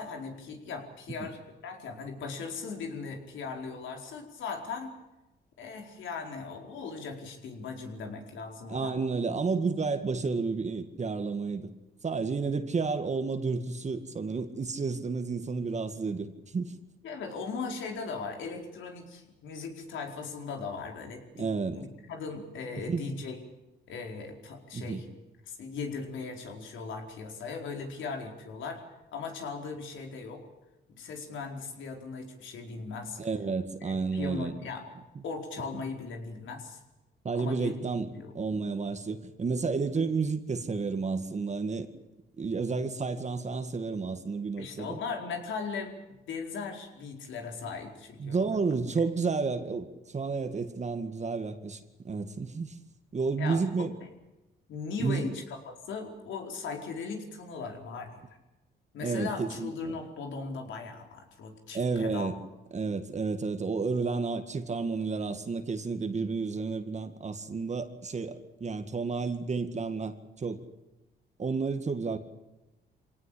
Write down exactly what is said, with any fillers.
hani P- ya P R derken hani başarısız birini P R'lıyorlarsa zaten eh yani o, o olacak iş değil bacım demek lazım ona. Aynen öyle ama bu gayet başarılı bir P R'lamaydı. Sadece yine de P R olma dürtüsü sanırım ister istemez insanı bir rahatsız ediyor. Evet, o şeyde de var. Elektronik müzik tayfasında da var. Böyle bir, Evet. bir kadın e, D J e, pa- şey yedirmeye çalışıyorlar piyasaya. Öyle P R yapıyorlar. Ama çaldığı bir şey de yok. Ses mühendisliği adına hiçbir şey bilmez. Evet, aynen öyle. Piyano ya org çalmayı bile bilmez. Sadece Ama bir D J reklam yapıyor. olmaya başlıyor. E mesela elektronik müzik de severim aslında. Hani özellikle psytrance falan severim aslında bir İşte noktada. onlar metalle benzer beatlere sahip çünkü onlar. Doğru, çok güzel bir yak- Şu an evet etkilendim, güzel bir yaklaşım. Evet. Yo, müzik Ya mi? o New Age Müzik. kafası o psychedelic tınıları var yani. Evet, Mesela Children kesinlikle. of Bodom'da bayağı var. O çift pedal. Evet, evet, evet, evet. O örülen a- çift harmoniler aslında kesinlikle birbiri üzerine bilen aslında şey yani tonal denklemler çok onları çok güzel.